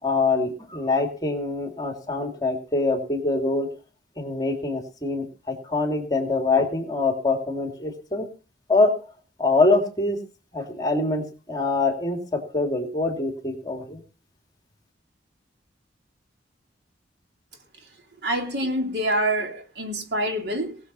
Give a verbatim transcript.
Uh, lighting or soundtrack play a bigger role in making a scene iconic than the writing or performance itself? Or all of these elements are inseparable? What do you think over here? I think they are inspirable.